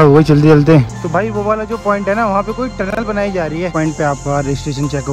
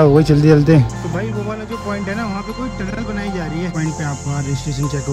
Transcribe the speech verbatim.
वही चलते चलते। तो भाई वो वाला जो पॉइंट है ना, वहाँ पे कोई टनल बनाई जा रही है। पॉइंट पे आप रजिस्ट्रेशन चेक